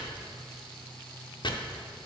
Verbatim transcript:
(no speech)